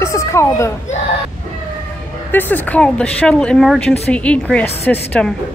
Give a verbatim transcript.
This is called a, this is called the shuttle emergency egress system.